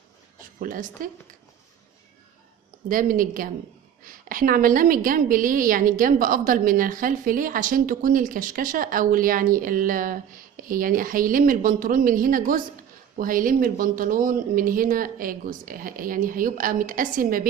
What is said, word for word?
شوفوا الاستك ده من الجنب. احنا عملناه من الجنب ليه؟ يعني الجنب افضل من الخلف ليه؟ عشان تكون الكشكشه او يعني ال يعني هيلم البنطلون من هنا جزء وهيلم البنطلون من هنا جزء، يعني هيبقى متقسم ما بين